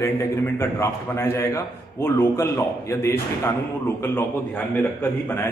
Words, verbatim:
rent agreement का draft बनाया जाएगा वो लोकल लॉ या देश के कानून और लोकल लॉ को ध्यान में रखकर ही बनाया